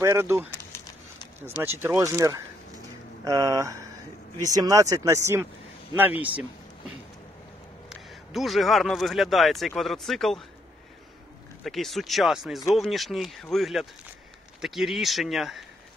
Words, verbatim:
Спереду, значить, розмір вісімнадцять на сім на вісім. Дуже гарно виглядає цей квадроцикл. Такий сучасний зовнішній вигляд. Такі рішення